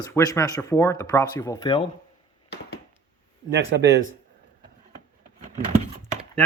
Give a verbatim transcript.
Wishmaster four, the prophecy fulfilled. Next up is... Hmm.